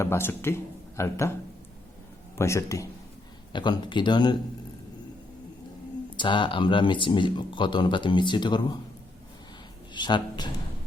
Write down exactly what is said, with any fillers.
বাষট্টি আর একটা পঁয়ষট্টি। এখন কী ধরনের চা আমরা কত অনুপাতে মিশ্রিত করব? ষাট